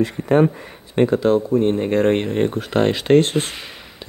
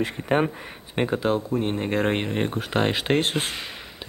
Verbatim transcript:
Biški ten, smai, kad ta alkūnė negerai yra, jeigu štai ištaisius,